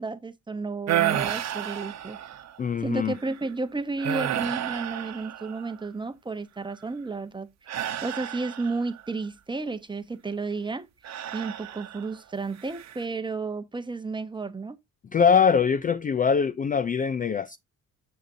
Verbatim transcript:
Adesso no, no voy a hacer eso. Siento que Ujú. prefe yo preferiría que me dijeran no ir en estos momentos, ¿no? Por esta razón, la verdad. O sea, sí es muy triste el hecho de que te lo digan y un poco frustrante, pero pues es mejor, ¿no? Claro, yo creo que igual una vida en negación